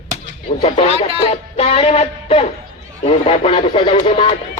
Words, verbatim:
उंच पण आणि मत एकदा पण अतिशय जाऊचे माठ